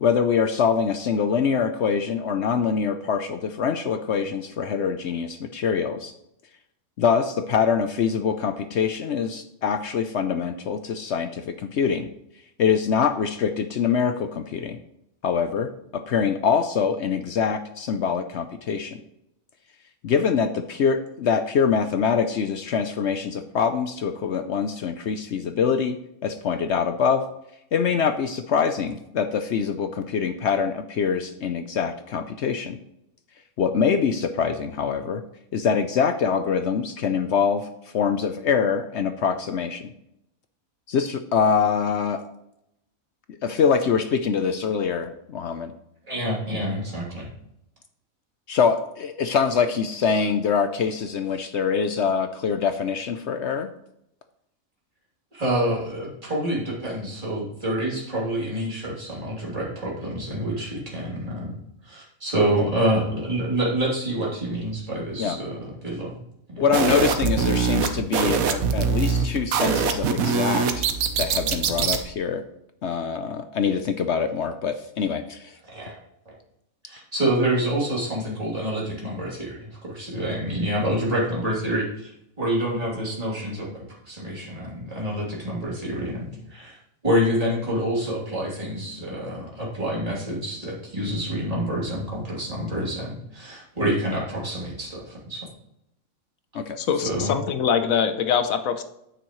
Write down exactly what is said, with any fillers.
Whether we are solving a single linear equation or nonlinear partial differential equations for heterogeneous materials. Thus, the pattern of feasible computation is actually fundamental to scientific computing. It is not restricted to numerical computing, however, appearing also in exact symbolic computation. Given that, the pure, that pure mathematics uses transformations of problems to equivalent ones to increase feasibility, as pointed out above, it may not be surprising that the feasible computing pattern appears in exact computation. What may be surprising, however, is that exact algorithms can involve forms of error and approximation. Is this, uh, I feel like you were speaking to this earlier, Mohammed. Yeah, yeah, exactly. So it sounds like he's saying there are cases in which there is a clear definition for error? Uh, probably it depends. So there is probably a niche of some algebraic problems in which you can... Uh, so uh, l- l- let's see what he means by this yeah. uh, below. What I'm noticing is there seems to be at least two senses of exact that have been brought up here. Uh, I need to think about it more, but anyway. So there's also something called analytic number theory, of course. I mean, you have algebraic number theory, where you don't have these notions of approximation and analytic number theory, and where you then could also apply things, uh, apply methods that uses real numbers and complex numbers, and where you can approximate stuff and so on. Okay. So, so something like the, the Gauss approximation